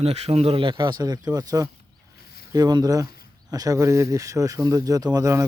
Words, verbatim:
অনেক সুন্দর লেখা আছে দেখতে পাচ্ছ প্রিয় বন্ধুরা। আশা করি এই দৃশ্য সৌন্দর্য তোমাদের অনেক